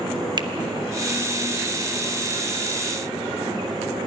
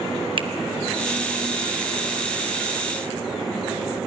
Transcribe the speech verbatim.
(no speech)